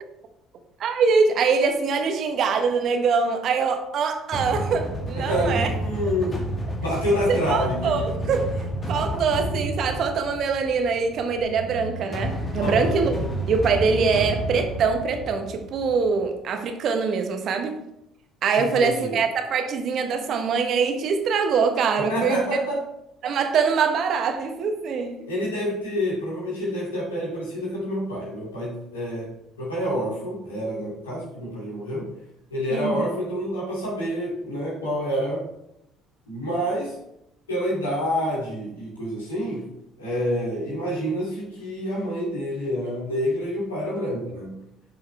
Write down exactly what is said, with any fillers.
Ai, gente, aí ele assim, olha o gingado do negão. Aí eu, ah, ah, não é. Bateu na trave. Faltou. Faltou, assim, sabe? Faltou uma melanina aí, que a mãe dele é branca, né? É branca e loura. E o pai dele é pretão, pretão, tipo africano mesmo, sabe? Aí eu falei assim, essa partezinha da sua mãe aí te estragou, cara. Porque tá matando uma barata, isso sim. Ele deve ter, provavelmente ele deve ter a pele parecida com a do meu pai. Meu pai é, meu pai é órfão, era no caso, porque meu pai já morreu. Ele era órfão, então não dá pra saber, né, qual era. Mas, pela idade e coisa assim, é, imagina-se que a mãe dele era negra e o pai era branco, né?